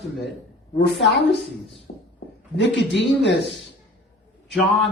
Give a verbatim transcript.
Testament were Pharisees. Nicodemus, John